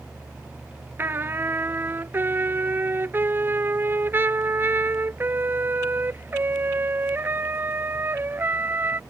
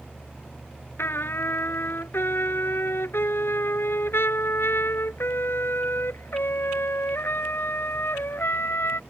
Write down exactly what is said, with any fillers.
(no speech)